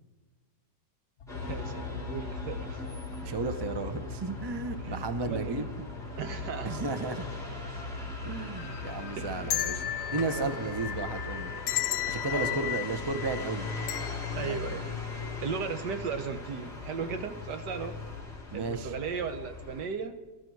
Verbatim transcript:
مش هقول اختيارات. محمد نجيب. يا عم سهل يا باشا، دي اسئله لذيذ بقى حرفيا، عشان كده السكور السكور بعد قوي. ايوه ايوه. اللغه الرسميه في الارجنتين، حلو كده، سؤال سهل اهو. البرتغاليه ولا الاسبانيه